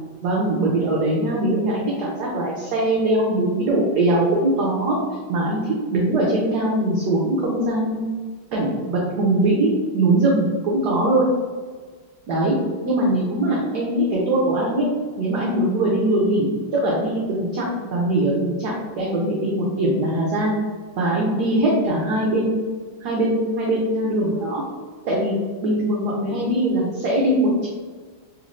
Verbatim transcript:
Vâng, bởi vì ở đấy nhá, ví dụ như anh thích cảm giác lái xe leo núi đổ đèo cũng có, mà anh thích đứng ở trên cao nhìn xuống không gian cảnh vật hùng vĩ, núi rừng cũng có luôn. Đấy, nhưng mà nếu mà em đi cái tour của anh ấy, nếu mà anh muốn vừa đi vừa nghỉ, tức là đi từ chặng và nghỉ ở từ chặng, thì anh có thể đi một điểm là Hà Giang và anh đi hết cả hai bên hai bên hai bên đường đó. Tại vì bình thường mọi người hay đi là sẽ đi một